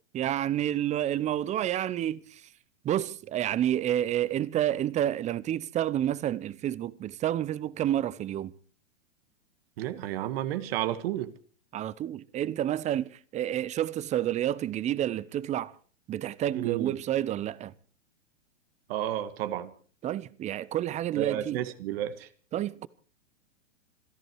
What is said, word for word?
يعني ال- الموضوع يعني، بص يعني، آه، آه، انت انت لما تيجي تستخدم مثلا الفيسبوك، بتستخدم الفيسبوك كم مرة في اليوم؟ لا يا عم ماشي على طول. على طول. انت مثلا آه، آه، شفت الصيدليات الجديدة اللي بتطلع بتحتاج ويب مم. سايت ولا لا؟ اه طبعا. طيب يعني كل حاجة ده دلوقتي. اساسي دلوقتي. طيب